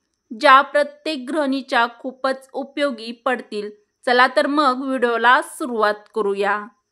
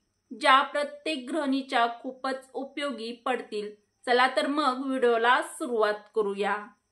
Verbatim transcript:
ज्या प्रत्येक गृहिणीच्या खूपच उपयोगी पडतील. चला तर मग व्हिडिओला सुरुवात करूया.